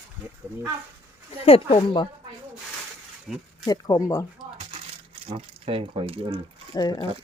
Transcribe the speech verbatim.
เห็ดขมบ่เห็ดขมบ่เอาใช่ข่อยเกินเออเอา